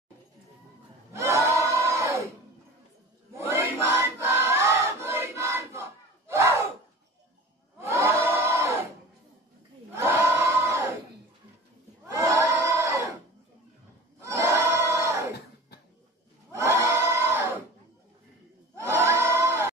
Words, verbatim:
Ay! Muy manco, muy manco. Ay! Ay! Ay! Ay! Ay!